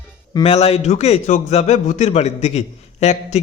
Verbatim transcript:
মেলায় ঢুকেই চোখ যাবে ভূতের বাড়ির দিকে। এক